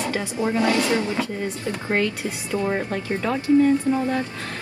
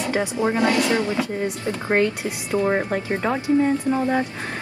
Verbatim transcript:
desk organizer, which is great to store like your documents and all that.